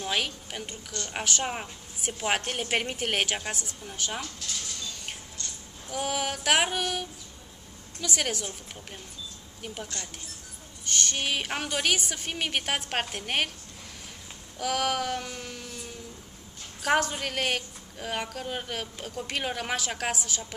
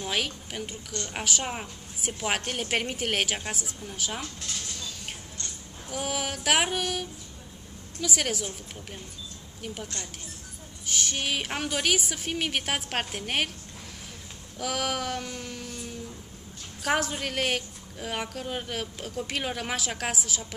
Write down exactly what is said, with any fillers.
noi, pentru că așa se poate, le permite legea, ca să spun așa, dar nu se rezolvă problema, din păcate. Și am dorit să fim invitați parteneri, cazurile a căror copiilor rămași acasă și